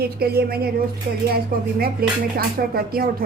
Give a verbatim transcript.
इसके लिए मैंने रोस्ट कर लिया, इसको भी मैं प्लेट में ट्रांसफ़र करती हूँ और